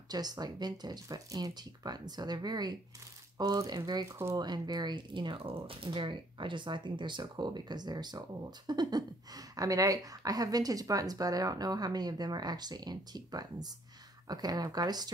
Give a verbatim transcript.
just like vintage, but antique buttons. So they're very old and very cool and very, you know, old and very, I just, I think they're so cool because they're so old. I mean, I, I have vintage buttons, but I don't know how many of them are actually antique buttons. Okay, and I've got a string.